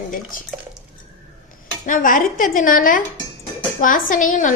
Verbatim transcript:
வந்துருச்சு. நான் வறுத்ததுனால வாசனையும் நல்லா